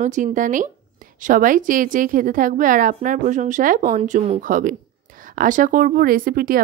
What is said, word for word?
কোনো চিন্তা নেই, সবাই চেয়ে চেয়ে খেতে থাকবে আর আপনার প্রশংসায় পঞ্চমুখ হবে। আশা করব রেসিপিটি